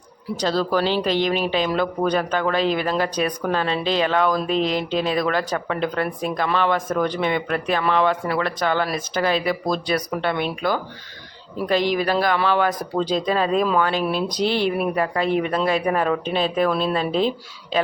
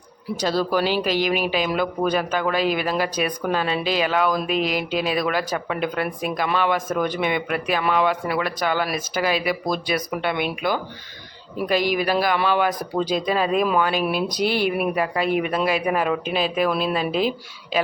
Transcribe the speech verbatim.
చదువుకొని ఇంకా ఈవినింగ్ టైంలో పూజ అంతా కూడా ఈ విధంగా చేసుకున్నానండి. ఎలా ఉంది ఏంటి అనేది కూడా చెప్పండి ఫ్రెండ్స్. ఇంకా అమావాస్య రోజు మేము ప్రతి అమావాస్యని కూడా చాలా నిష్టగా అయితే పూజ చేసుకుంటాం ఇంట్లో. ఇంకా ఈ విధంగా అమావాస్య పూజ అయితే నాది మార్నింగ్ నుంచి ఈవినింగ్ దాకా ఈ విధంగా అయితే నా రొటీన్ అయితే ఉన్నిందండి.